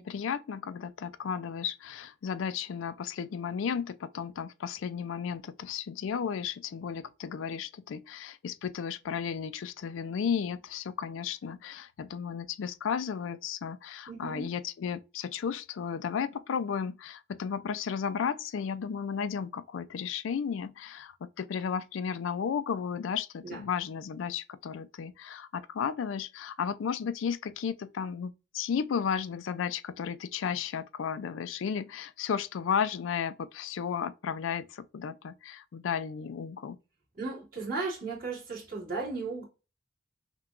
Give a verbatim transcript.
Приятно, когда ты откладываешь задачи на последний момент, и потом там в последний момент это все делаешь, и тем более, как ты говоришь, что ты испытываешь параллельные чувства вины, и это все, конечно, я думаю, на тебе сказывается, а, и Мгм. я тебе сочувствую. Давай попробуем в этом вопросе разобраться, и я думаю, мы найдем какое-то решение. Вот ты привела в пример налоговую, да, что это Да. важная задача, которую ты откладываешь. А вот, может быть, есть какие-то там, ну, типы важных задач, которые ты чаще откладываешь, или все, что важное, вот все отправляется куда-то в дальний угол? Ну, ты знаешь, мне кажется, что в дальний угол